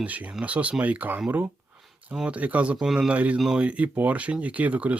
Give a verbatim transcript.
Насос має камеру, от, яка заповнена рідиною, і поршень, який використовується